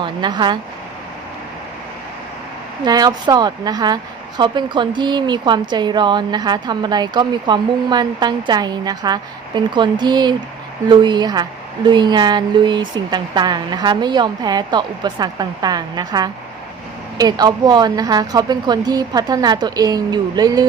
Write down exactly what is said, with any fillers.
นะคะนายออฟสอดนะคะเขาเป็นคนที่มีความใจร้อนนะคะทำอะไรก็มีความมุ่งมั่นตั้งใจนะคะเป็นคนที่ลุยค่ะลุยงานลุยสิ่งต่างๆนะคะไม่ยอมแพ้ต่ออุปสรรคต่างๆนะคะเอ็ดออฟวอนนะคะเขาเป็นคนที่พัฒนาตัวเองอยู่เรื่อยๆ